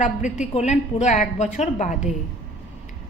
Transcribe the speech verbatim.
আবৃত্তি করলেন পুরো এক বছর বাদে।